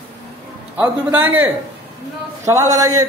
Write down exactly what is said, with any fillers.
और कुछ बताएंगे? सवाल बताइए।